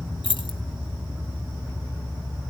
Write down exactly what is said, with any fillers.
(no speech)